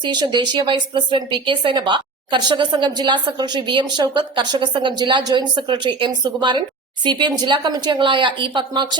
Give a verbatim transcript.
association ദേശീയ vice president P K Zainaba, കർഷക സംഘം ജില്ലാ സെക്രട്ടറി വി എം ഷൌക്കത്ത്, കർഷക സംഘം ജില്ലാ joint secretary M Sukumaran, C P M ജില്ലാ കമ്മിറ്റി അംഗങ്ങളായ ഇ പത്മാക്ഷൻ,